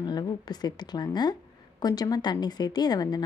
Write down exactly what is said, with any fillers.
அளவு உப்பு சேர்த்துக்கலாங்க. கொஞ்சமாக தண்ணி சேர்த்து இதை வந்து